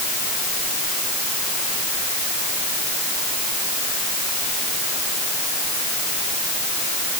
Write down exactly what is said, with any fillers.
(no speech)